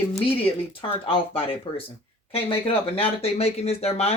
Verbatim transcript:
immediately turned off by that person. Can't make it up. And now that they're making this their mind